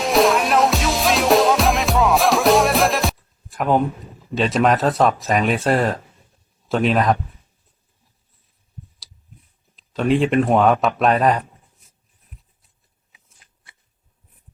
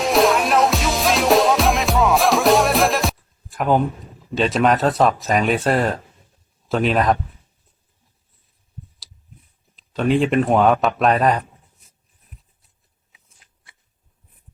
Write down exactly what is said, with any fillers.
ครับผมเดี๋ยวจะมาทดสอบแสงเลเซอร์ตัวนี้นะครับตัวนี้จะเป็นหัวปรับลายได้ครับ